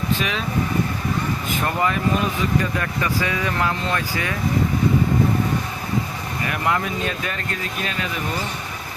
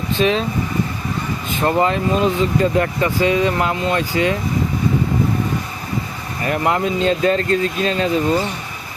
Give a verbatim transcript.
হচ্ছে সবাই মনোযোগ দিয়ে দেখতেছে যে মামু আছে। হ্যাঁ, মামির নিয়ে দেড় কেজি কিনে নিয়ে দেবো।